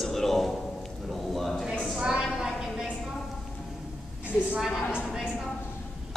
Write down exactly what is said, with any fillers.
a little, little uh, different. They slide like in baseball? Can they slide out like in baseball?